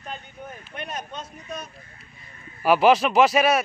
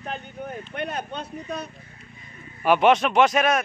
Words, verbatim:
पहिला बस्नु त बस्नु बसेर